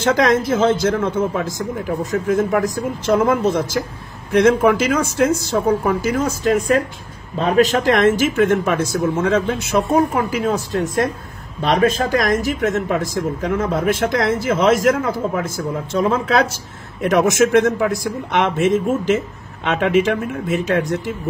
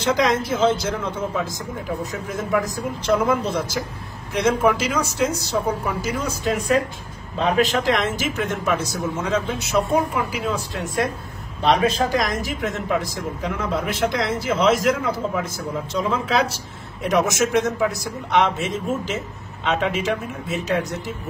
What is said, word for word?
সাথে আইএনজি হয় জেরেন অথবা পার্টিসিপল, এটা অবশ্যই প্রেজেন্ট পার্টিসিপল, চলমান বোঝাচ্ছে। প্রেজেন্ট কন্টিনিউয়াস টেন্স, সকল কন্টিনিউয়াস টেন্সের ভার্বের সাথে আইএনজি প্রেজেন্ট পার্টিসিপল। মনে রাখবেন সকল কন্টিনিউয়াস টেন্সের ভার্বের সাথে আইএনজি প্রেজেন্ট পার্টিসিপল, কেননা ভার্বের সাথে আইএনজি হয় জেরেন অথবা পার্টিসিপল। আর চলমান কাজ এটা অবশ্যই present participle. A very good day, আটা ডিটারমিনার, ভেরিটা অ্যাডজেক্টিভ।